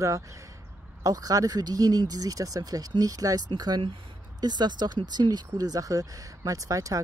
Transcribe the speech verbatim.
Oder auch gerade für diejenigen, die sich das dann vielleicht nicht leisten können, ist das doch eine ziemlich coole Sache, mal zwei Tage